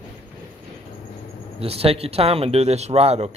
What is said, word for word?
Just take your time and do this right, okay?